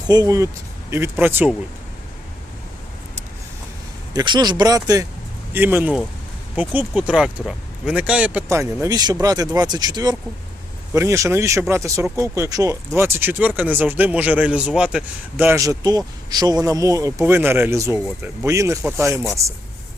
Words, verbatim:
ховують і відпрацьовують. Якщо ж брати іменно покупку трактора, виникає питання, навіщо брати двадцять четвірку, верніше, навіщо брати сороковку, якщо двадцять четвірка не завжди може реалізувати навіть то, що вона повинна реалізовувати, бо їй не вистачає маси.